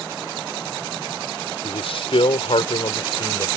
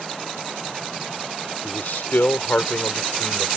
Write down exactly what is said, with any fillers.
He was still harping on the theme of